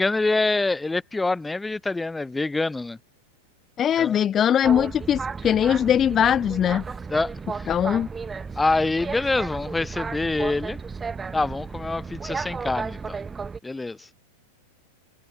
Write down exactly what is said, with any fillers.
Vegano, ele é, ele é pior, nem é vegetariano, é vegano, né? É, vegano é muito difícil, porque nem os derivados, né? É. Então, Aí, beleza, vamos receber ele. Tá, vamos comer uma pizza sem carne, então. Beleza.